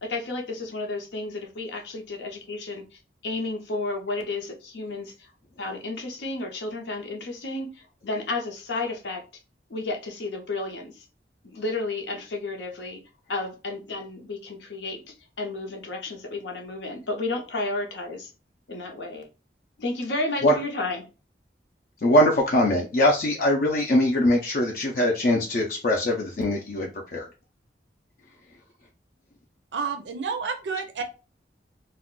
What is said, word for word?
Like, I feel like this is one of those things that if we actually did education aiming for what it is that humans found interesting or children found interesting, then as a side effect, we get to see the brilliance, literally and figuratively, of, and then we can create and move in directions that we want to move in. But we don't prioritize in that way. Thank you very much what, for your time. A wonderful comment. Yasi, I really am eager to make sure that you've had a chance to express everything that you had prepared. Um, no, I'm good.